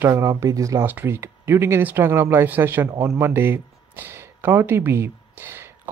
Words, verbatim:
Instagram pages last week. During an Instagram live session on Monday, Cardi B